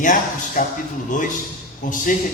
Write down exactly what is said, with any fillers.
Em Atos capítulo dois, com cerca